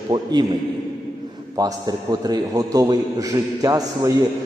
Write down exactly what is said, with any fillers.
по імені. Пастир, котрий готовий життя своє